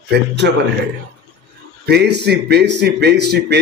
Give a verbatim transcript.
பெற்றவர்கள் பேசி பேசி பேசி